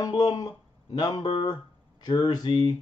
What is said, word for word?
emblem number jersey